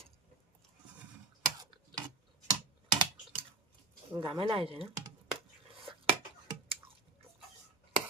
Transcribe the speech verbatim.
Enggak main aja ya.